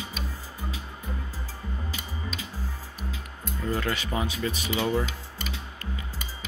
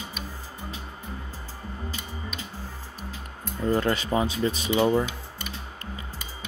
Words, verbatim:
The response a bit slower.